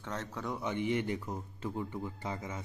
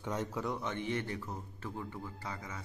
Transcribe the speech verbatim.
Subscribe करो और ये देखो टुकुर टुकुर ताक रहा है।